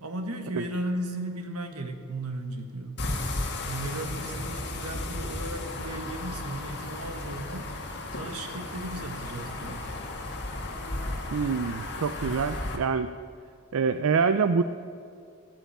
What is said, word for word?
Ama diyor ki veri analizini bilmen gerek bundan önce diyor. Veri analizini bilmen sana şirketleri satacağız diyor. Hmm, çok güzel. Yani e, A I ile bu